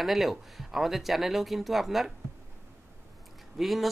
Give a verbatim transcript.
চ্যানেলেও আমাদের চ্যানেলেও কিন্তু আপনার বিভিন্ন